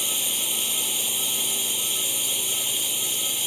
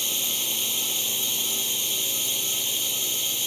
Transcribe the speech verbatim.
(no speech)